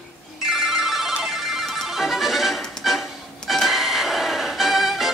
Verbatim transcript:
(no speech)